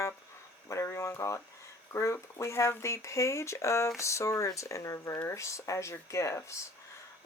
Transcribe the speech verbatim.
whatever you want to call it, group, we have the Page of Swords in reverse as your gifts.